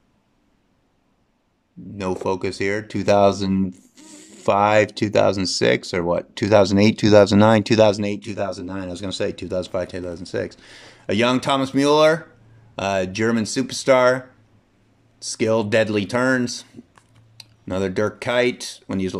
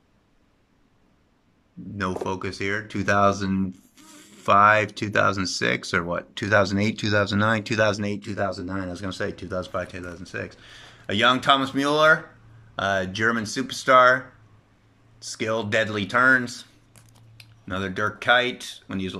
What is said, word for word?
No focus here. two thousand five, two thousand six, or what? two thousand eight, two thousand nine, two thousand eight, two thousand nine. I was going to say two thousand five, two thousand six. A young Thomas Müller, uh, German superstar, skilled, deadly turns. Another Dirk Kuyt when he's